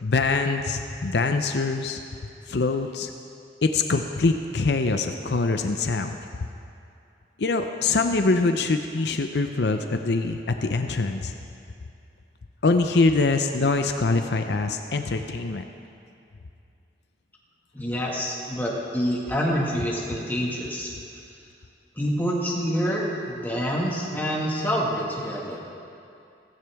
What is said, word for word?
bands, dancers, floats. It's complete chaos of colors and sound. You know, some neighborhoods should issue earplugs at the at the entrance. Only hear this noise qualify as entertainment. Yes, but the energy is contagious. People cheer, dance, and celebrate together.